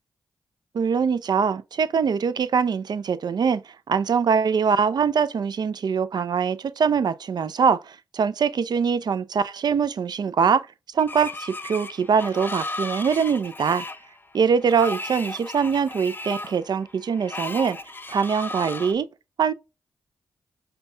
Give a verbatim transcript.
물론이죠. 최근 의료기관 인증 제도는 안전관리와 환자 중심 진료 강화에 초점을 맞추면서 정책 기준이 점차 실무 중심과 성과 지표 기반으로 바뀌는 흐름입니다. 예를 들어 이천이십삼 년 도입된 개정 기준에서는 감염 관리,